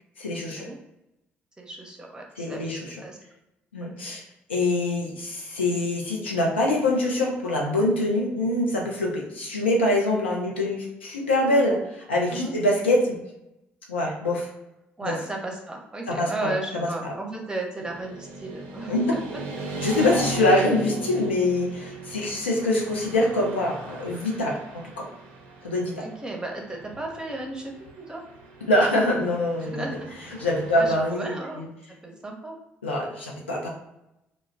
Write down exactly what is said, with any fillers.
C'est des chaussures. C'est des chaussures, ouais, C'est c'est la des même chose, chaussures. ouais, ça. Ouais et c'est si tu n'as pas les bonnes chaussures pour la bonne tenue, mmh, ça peut flopper. Si tu mets par exemple un une tenue super belle avec Mmh juste mh. des baskets, ouais, bof, Ouais, bof, ça passe pas. OK, ça ouais, passe pas, ouais, je ça passe vois. pas. En fait, tu es tu es la reine du style, quoi. Mmh. Je sais pas si je suis la reine du style, mais c'est c'est ce que je considère comme, voilà, heu, vital en tout cas. Ça doit être vital. OK, bah, tu as tu as pas fait les reines du shopping toi? Non, non, non, non, jamais. J'habite pas à Ah, je Paris pourrais, hein, et ça peut être sympa. non, j'arrive pas à Paris.